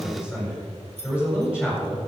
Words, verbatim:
Sunday. There was a little chapel